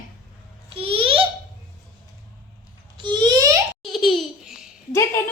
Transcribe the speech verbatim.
ਕੀ ਕੀ ਜੇ ਤੈਨੂੰ